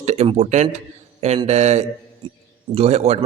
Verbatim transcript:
important and जो है automatic